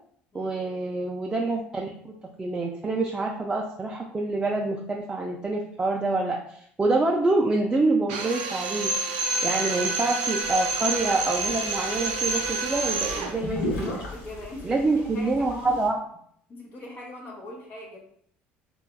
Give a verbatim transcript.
و... وده اللي هتقلله التقييمات. فانا مش عارفه بقى الصراحه كل بلد مختلفه عن التاني في الحوار ده ولا لا. وده برضو من ضمن بونبوني التعليم. يعني ما ينفعش يبقى قريه او بلد معينه كده بس كده والباقي بس كده. كده انت لازم بتقولي حاجه، كلنا حاجه واحده. انت بتقولي حاجه وانا بقول حاجه.